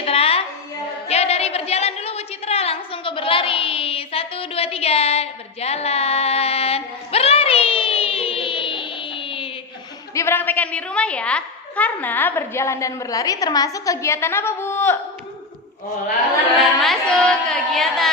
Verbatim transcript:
Citra. Ya dari berjalan dulu Bu Citra langsung ke berlari. Satu dua tiga berjalan berlari. Dipraktekkan di rumah ya. Karena berjalan dan berlari termasuk kegiatan apa Bu? Olahraga. Termasuk kegiatan